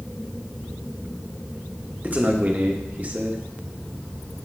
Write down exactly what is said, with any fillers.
It's an ugly day, he said.